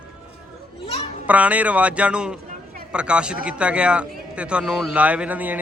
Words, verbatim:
ਪੁਰਾਣੇ ਰਿਵਾਜਾਂ ਨੂੰ ਪ੍ਰਕਾਸ਼ਿਤ ਕੀਤਾ ਗਿਆ ਤੇ ਤੁਹਾਨੂੰ ਲਾਈਵ ਇਹਨਾਂ ਦੀਆਂ